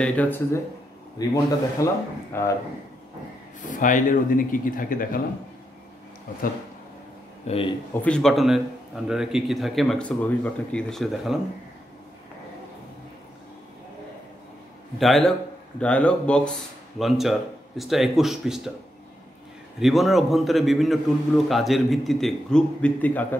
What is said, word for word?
এটা হচ্ছে যে রিবনটা দেখালাম আর ফাইলের অধীনে কি কি থাকে দেখালাম, অর্থাৎ এই অফিস বাটনের আন্ডারে কি কি থাকে, মাইক্রোসফট অফিস বাটনে কি কি সেটা দেখালাম। ডায়ালগ ডায়ালগ বক্স লঞ্চার পৃষ্ঠা একুশ পৃষ্ঠা। রিবনের অভ্যন্তরে বিভিন্ন টুলগুলো কাজের ভিত্তিতে গ্রুপ ভিত্তিক আকার